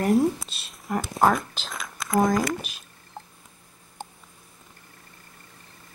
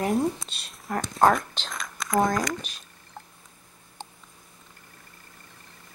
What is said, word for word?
orange, our art orange.